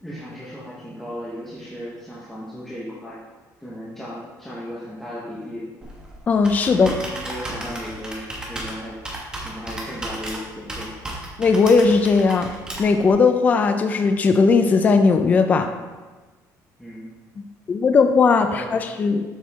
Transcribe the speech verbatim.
日常支出还挺高的，尤其是像房租这一块，就能占占一个很大的比例。嗯，是的。没有想到美国是原来可能还有更大的一个节奏。美国也是这样，美国的话就是举个例子，在纽约吧。嗯。纽约的话，它是